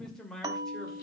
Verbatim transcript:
Mister Myers, Chair of